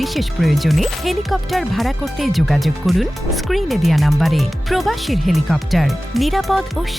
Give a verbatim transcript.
বিশেষ প্রয়োজনে হেলিকপ্টার ভাড়া করতে যোগাযোগ করুন স্ক্রিনে দেয়া নাম্বারে। প্রবাসীর হেলিকপ্টার, নিরাপদ ও